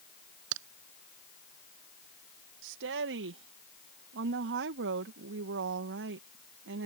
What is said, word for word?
steady. On the high road, we were all right.